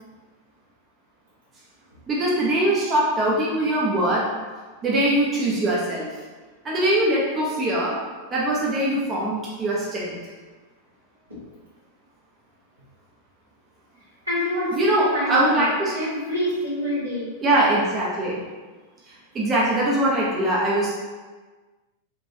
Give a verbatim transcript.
Because the day you stop doubting your worth, the day you choose yourself, and the day you let go fear, that was the day you found your strength. And you are You still know, I would like to say, every single day. yeah, exactly. Exactly. That is what like la- I was